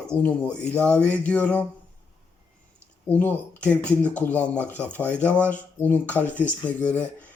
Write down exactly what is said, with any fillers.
Unumu ilave ediyorum. Unu temkinli kullanmakta fayda var. Unun kalitesine göre